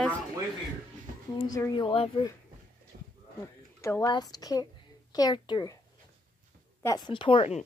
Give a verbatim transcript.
User you'll ever. The last char character that's important.